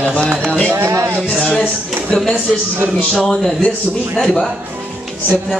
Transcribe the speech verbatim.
Thank you, mga Mistress. The message is going to be shown this week na, di ba? September